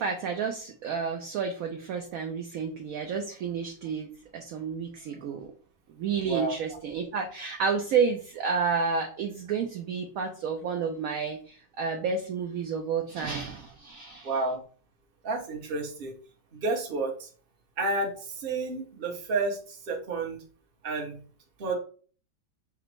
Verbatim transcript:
fact, I just uh, saw it for the first time recently. I just finished it uh, some weeks ago. Really Wow. interesting. In fact, I would say it's uh it's going to be part of one of my uh, best movies of all time. Wow. That's interesting. Guess what? I had seen the first, second, and third